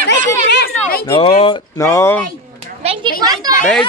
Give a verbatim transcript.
veintitrés. No, no. veinticuatro.